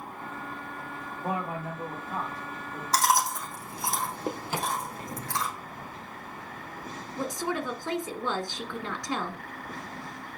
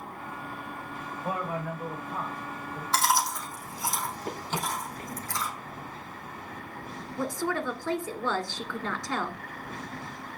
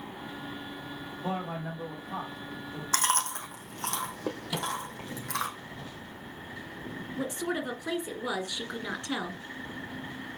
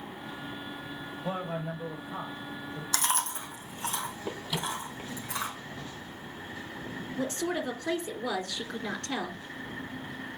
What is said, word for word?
Part of our number was hot. What sort of a place it was, she could not tell.